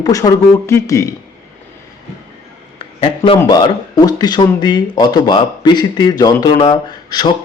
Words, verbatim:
উপসর্গ কি কি? এক নাম্বার অস্থিসন্ধি অথবা পেশিতে যন্ত্রণা, শক্ত